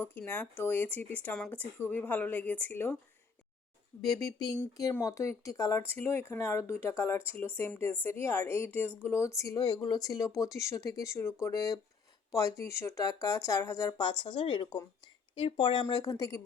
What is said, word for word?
কিনা। তো এই থ্রি পিসটা আমার কাছে খুবই ভালো লেগেছিল। বেবি পিঙ্কের মতো একটি কালার ছিল, এখানে আরও দুইটা কালার ছিল সেম ড্রেসেরই। আর এই ড্রেসগুলো ছিল এগুলো ছিল পঁচিশশো থেকে শুরু করে পঁয়ত্রিশশো টাকা, চার হাজার, পাঁচ হাজার এরকম। এরপরে আমরা এখান থেকে